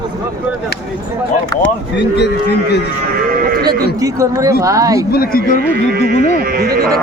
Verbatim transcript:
তিন কেজি তিন কেজি কি করবো রে ভাই? দুধ বলে কি করবো? দুধ দুবো না?